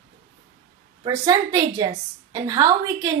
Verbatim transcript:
percentages, and how we can